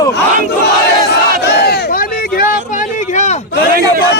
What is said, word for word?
हम तुम्हारे साथ हैं। पानी घ्या पानी घ्या करेंगे।